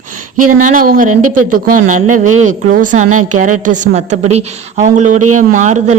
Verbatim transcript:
இதனால் அவங்க ரெண்டு பேர்த்துக்கும் நல்லாவே க்ளோஸான கேரக்டர்ஸ். மற்றபடி அவங்களுடைய மாறுதல்